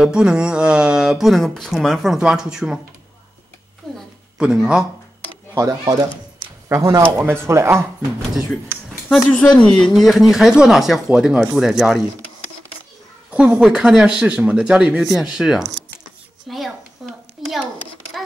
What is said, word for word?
呃，不能呃，不能从门缝钻出去吗？不能。不能哈。好的，好的。然后呢，我们出来啊，嗯，继续。那就是说你，你你你还做哪些活动啊？住在家里，会不会看电视什么的？家里有没有电视啊？没有，我有。